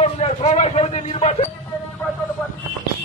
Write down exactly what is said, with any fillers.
সবাই নির্বাচন